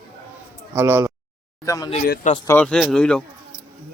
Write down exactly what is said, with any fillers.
હાલો હાલો મંદિર એટલા સ્થળ છે જોઈ લો.